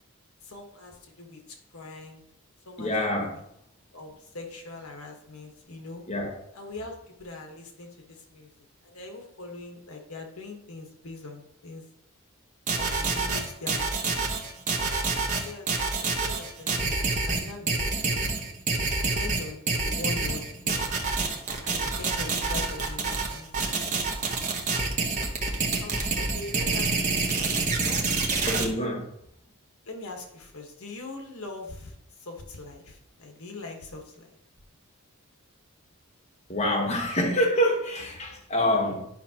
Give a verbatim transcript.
Some has to do with crime, some has to do Yeah, with um sexual harassment, you know. yeah, And we have people that are listening to this music and they're even following, like they are doing things based on things that the music they are listening to. So yes, I agree one hundred percent. You can never be perfect. It depends on one you want to be. It depends on the type of music you want to listen to. Um, okay, let me ask you this. Why do you okay, go on. Let me ask you first. Do you love soft life? Like, do you like soft life? Wow. um,